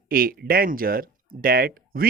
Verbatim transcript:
a danger that we